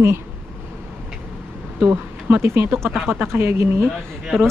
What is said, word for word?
nih. Tuh, motifnya itu kotak-kotak kayak gini. Terus